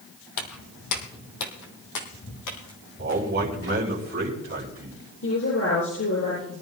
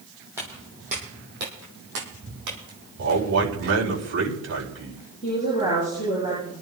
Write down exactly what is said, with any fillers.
All white men afraid Typee. He was aroused to a ready